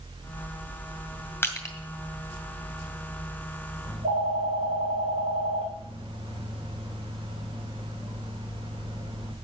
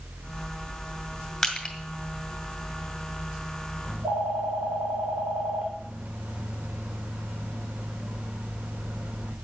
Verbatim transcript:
(no speech)